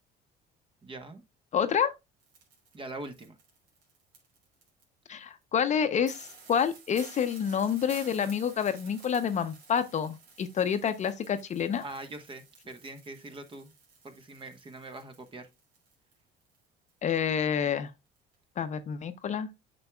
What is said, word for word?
Ya, ¿Otra? ya la última. ¿Cuál es, cuál es el nombre del amigo cavernícola de Mampato? Historieta clásica chilena. Ah, yo sé, pero tienes que decirlo tú, porque si me, si no me vas a copiar. Eh, cavernícola.